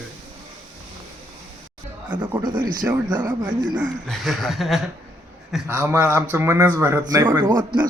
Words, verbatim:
आता कुठंतरी शेवट झाला पाहिजे ना. आम्हाला आमचं मनच भरत नाही, पण होत नस